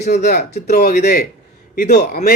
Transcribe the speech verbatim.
ಚಿತ್ರವಾಗಿದೆ. ಇದು ಅಮೆರಿಕ